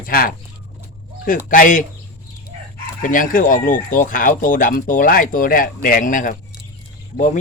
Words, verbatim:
ชาติคือไก่เป็นยังคือออกลูกตัวขาวตัวดำตัวไล่ตัวแดงนะครับบ่มี